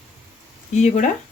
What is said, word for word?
ఇవి కూడా